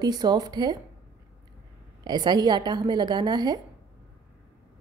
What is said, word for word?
Soft है, ऐसा ही आटा हमें लगाना है।